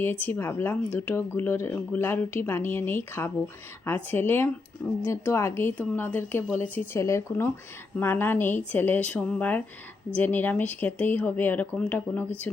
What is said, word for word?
দিয়েছি, ভাবলাম দুটো গুলোর গুলা রুটি বানিয়ে নেই খাবো। আর ছেলে তো আগেই তোমাদেরকে বলেছি ছেলের কোনো মানা নেই, ছেলে সোমবার যে নিরামিষ খেতেই হবে এরকমটা কোনো কিছু